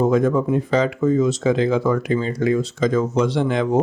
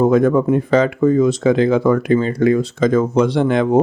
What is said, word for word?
होगा। जब अपनी फैट को यूज़ करेगा तो अल्टीमेटली उसका जो वज़न है वो